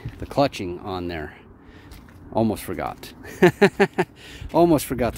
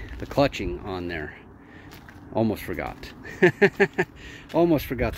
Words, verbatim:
the clutching on there. Almost forgot. Almost forgot.